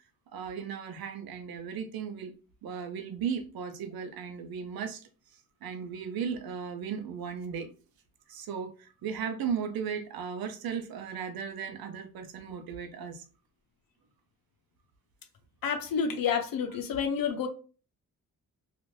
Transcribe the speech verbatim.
uh, in our hand, and everything will uh, will be possible, and we must, and we will uh, win one day. So we have to motivate ourselves uh, rather than other person motivate us. Absolutely, absolutely. So when you're going